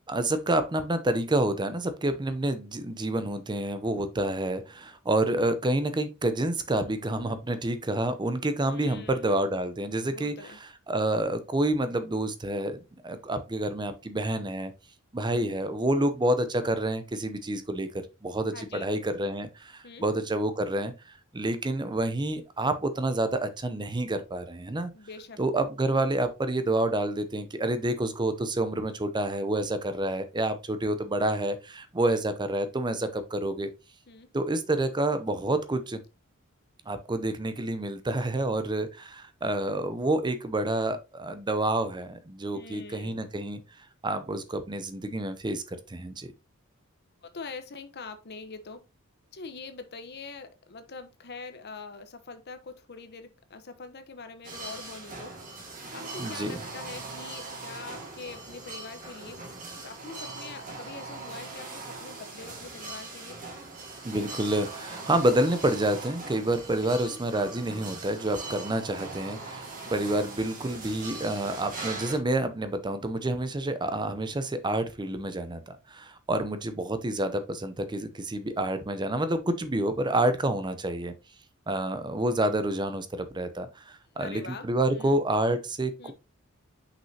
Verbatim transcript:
अ, सबका अपना-अपना तरीका होता है ना, सबके अपने-अपने जी जीवन होते हैं, वो होता है और अ, कहीं न कहीं कज़िन्स का भी काम आपने ठीक कहा, उनके काम भी हम पर हुँ, दबाव डालते हैं। जैसे कि होता है। अ, कोई मतलब दोस्त है अ, आपके घर में आपकी बहन है, भाई है, वो लोग बहुत अच्छा कर रहे हैं किसी भी चीज़ को लेकर, बहुत हाँ अच्छी जी। पढ़ाई कर रहे हैं, हुँ, बहुत अच्छा वो कर रहे हैं, लेकिन वहीं आप उतना ज़्यादा अच्छा नहीं कर पा रहे हैं, है ना? बेशक। तो अब घरवाले आप पर ये दबाव डाल देते हैं कि अरे देख उसको तुझसे उम्र में छोटा है, वो ऐसा कर रहा है या आप छोटे हो तो बड़ा है, वो ऐसा कर रहा है, तुम ऐसा कब करोगे? हुँ, तो इस तरह का बहुत कुछ आपको देखने के लिए मिलता है और अ, वो एक बड़ा अ, दबाव है जो कि कहीं न हुँ। कहीं आप उसको अपनी ज़िंदगी में फ़ेस करते हैं। जी। वो तो है, सही कहा आपने ये तो। अच्छा ये बताइए मतलब ख़ैर अ, सफलता को थोड़ी देर अ, सफलता के बारे में अगर और बोलूँ तो, आपको क्या जी। लगता है कि क्या आपके अपने परिवार के लिए अपने सपने कभी ऐसा हुआ है कि आपने सपने बदले हो अपने परिवार के लिए? बिल्कुल। हाँ, बदलने पड़ जाते हैं। कई बार परिवार हुँ, उसमें राज़ी नहीं होता है जो आप करना चाहते हैं। परिवार बिल्कुल भी अ, आप में जैसे मैं अपने बताऊँ तो मुझे हमेशा से अ, हमेशा से आर्ट फ़ील्ड में जाना था और मुझे बहुत ही ज़्यादा पसंद था किसी किसी भी आर्ट में जाना मतलब कुछ भी हो पर आर्ट का होना चाहिए। अ, वो ज़्यादा रुझान उस तरफ रहता। अ, अरे लेकिन वाह! परिवार को हुँ, आर्ट से हुँ, को